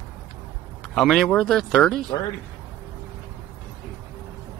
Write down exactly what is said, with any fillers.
How many were there? thirty? thirty.